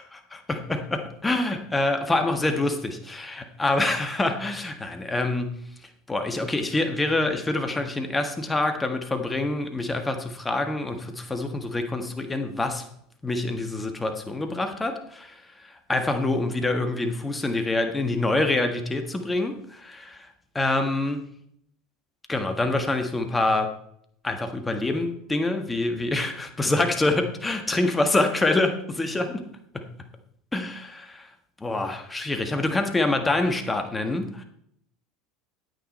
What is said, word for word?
Äh, vor allem auch sehr durstig. Aber nein, ähm, boah, ich, okay, ich wär, wäre, ich würde wahrscheinlich den ersten Tag damit verbringen, mich einfach zu fragen und zu versuchen zu rekonstruieren, was mich in diese Situation gebracht hat. Einfach nur, um wieder irgendwie einen Fuß in die, Real in die neue Realität zu bringen. Ähm, genau, dann wahrscheinlich so ein paar einfach Überleben-Dinge, wie, wie besagte Trinkwasserquelle sichern. Boah, schwierig. Aber du kannst mir ja mal deinen Start nennen.